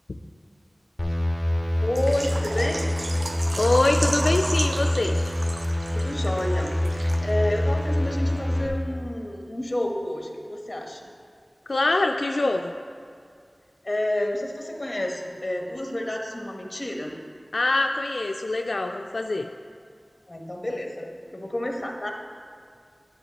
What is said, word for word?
Oi, tudo bem? Oi, tudo bem sim, e você? Tudo jóia. É, eu tava pensando a gente fazer um, um jogo hoje, o que que você acha? Claro, que jogo? É, não sei se você conhece, é, Duas Verdades e uma Mentira. Ah, conheço, legal, vamos fazer. Ah, então beleza. Eu vou começar, tá?